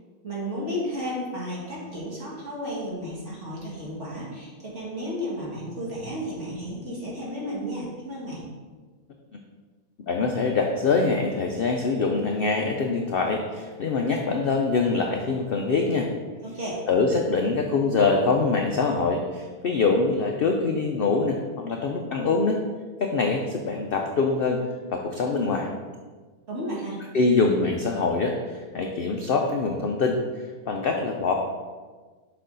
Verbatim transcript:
Mình muốn biết thêm vài cách kiểm soát thói quen dùng mạng xã hội cho hiệu quả, cho nên nếu như mà bạn vui vẻ thì bạn hãy chia sẻ thêm với mình nha. Cảm ơn bạn. Bạn có thể đặt giới hạn thời gian sử dụng hàng ngày ở trên điện thoại để mà nhắc bản thân dừng lại khi mà cần thiết nha. Ok, Thử xác định các khung giờ không mạng xã hội, ví dụ như là trước khi đi ngủ nè, hoặc là trong lúc ăn uống đó. Cách này á, giúp bạn tập trung hơn vào cuộc sống bên ngoài. đúng rồi ha. Khi dùng mạng xã hội đó, hãy kiểm soát cái nguồn thông tin bằng cách là bỏ